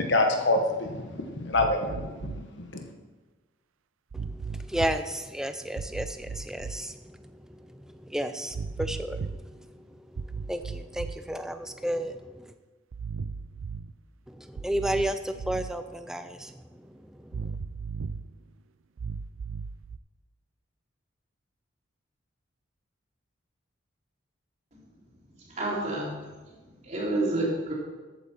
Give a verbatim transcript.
that God's called to be. And I like that. Yes, yes, yes, yes, yes, yes. Yes, for sure. Thank you. Thank you for that. That was good. Anybody else? The floor is open, guys. Alpha, it was a